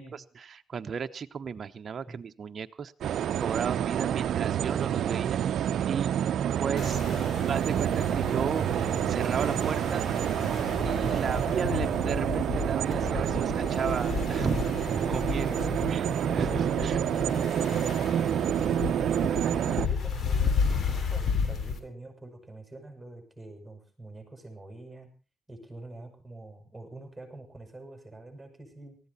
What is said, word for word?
muñecos. Cuando era chico me imaginaba que mis muñecos cobraban vida mientras yo no los veía. Y pues, haz de cuenta que yo cerraba la puerta y la abría de, de repente la abría así a ver si los cachaba comiendo. Yo he tenido por lo que mencionas, lo de que los muñecos se movían y que uno le da como, o uno queda como con esa duda, ¿será verdad que sí?